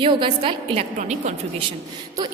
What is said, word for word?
ये होगा इसका इलेक्ट्रॉनिक कॉन्फ़िगरेशन। तो